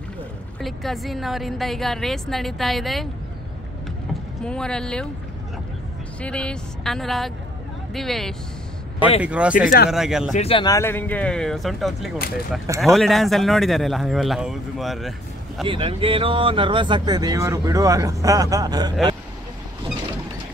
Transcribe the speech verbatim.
Cousin ಅವರಿಂದ ಈಗ race ನಡೀತಾ ಇದೆ. ಮೂವರಲ್ಲಿಯೂ ಶಿರೀಶ್, ಅನುರಾಗ್, ದಿವೇಶ್. ನಾಳೆ ನಿಂಗೆ ಸೊಂಟ ಹೊತ್ಲಿಕ್ಕೆ ಉಂಟಾಯ್ತಾ? ಹೋಲಿ ಡ್ಯಾನ್ಸ್ ಅಲ್ಲಿ ನೋಡಿದಾರಲ್ಲ ಇವೆಲ್ಲ. ಹೌದು ಮಾರ್ರೆ, ನಂಗೇನೋ ನರ್ವಸ್ ಆಗ್ತಾ ಇದೆ ಇವರು ಬಿಡುವಾಗ.